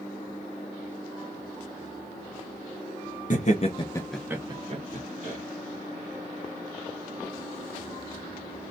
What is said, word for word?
(no speech)